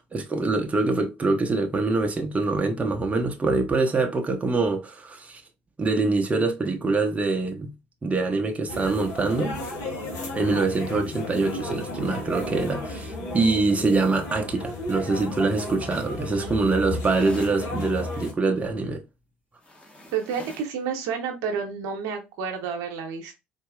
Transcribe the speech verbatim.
Es como, lo- creo que fue, creo que sería como en mil novecientos noventa más o menos, por ahí por esa época como del inicio de las películas de, de anime que estaban montando, en mil novecientos ochenta y ocho si no estoy mal, creo que era. Y se llama Akira, no sé si tú la has escuchado, ese es como uno de los padres de las, de las películas de anime. Pues fíjate que sí me suena, pero no me acuerdo haberla visto.